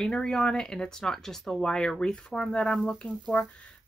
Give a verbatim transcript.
greenery on it, and it's not just the wire wreath form that I'm looking for.